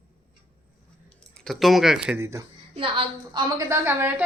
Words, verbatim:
তো তোমাকে খেয়ে দিত না, আমাকে দাও ক্যামেরাটা।